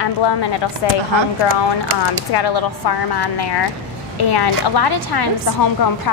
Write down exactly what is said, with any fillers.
emblem, and it'll say uh-huh. homegrown. Um, it's got a little farm on there. And a lot of times Oops. the homegrown